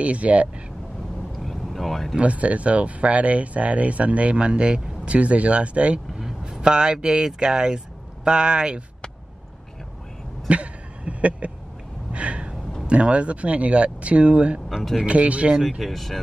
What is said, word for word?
yet? No idea. What's it? So Friday, Saturday, Sunday, Monday, Tuesday's your last day? Mm-hmm. Five days, guys. Five. Can't wait. Now, what is the plan? You got two I'm taking vacation. Two weeks vacation.